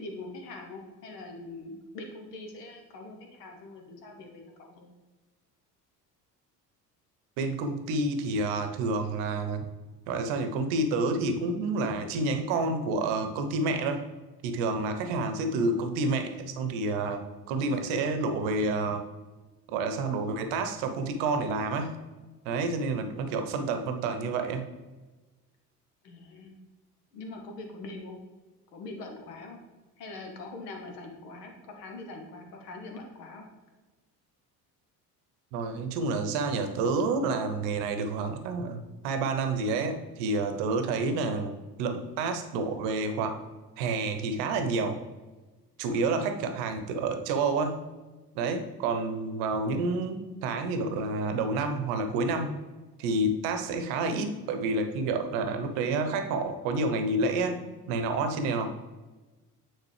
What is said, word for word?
tìm một khách hàng không? Hay là bên công ty sẽ có một khách hàng xong rồi cứ giao việc để cho cậu thôi? Bên công ty thì uh, thường là gọi là sao nhỉ, công ty tớ thì cũng là chi nhánh con của uh, công ty mẹ thôi. Thì thường là khách hàng sẽ từ công ty mẹ, xong thì uh, công ty mẹ sẽ đổ về uh, gọi là sao đổ về cái task cho công ty con để làm ấy. Đấy, cho nên là nó kiểu phân tầng phân tầng như vậy ấy. À, nhưng mà công việc có đều không? Có bị bận quá không? Hay là có hôm nào mà rảnh quá, có tháng thì rảnh quá, có tháng thì bận quá không? Rồi, nói chung là ra nhà tớ làm nghề này được khoảng hai ba năm gì ấy, thì uh, tớ thấy là lượng task đổ về khoảng hè thì khá là nhiều, chủ yếu là khách hàng từ ở châu Âu ấy. Đấy, còn vào những tháng như kiểu là đầu năm hoặc là cuối năm thì task sẽ khá là ít, bởi vì là như kiểu là lúc đấy khách họ có nhiều ngày nghỉ lễ ấy, này nọ trên này nọ.